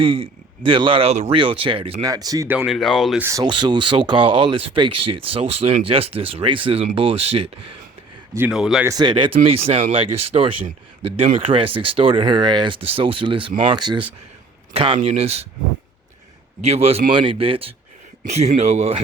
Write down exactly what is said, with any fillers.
She did a lot of other real charities. Not she donated all this social, so-called, all this fake shit, social injustice, racism bullshit. You know, like I said, that to me sounds like extortion. The Democrats extorted her ass, the socialists, Marxists, communists. Give us money, bitch. You know, uh,